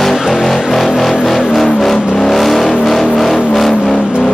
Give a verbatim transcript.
(no speech)